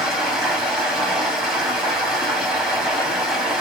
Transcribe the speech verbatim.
(no speech)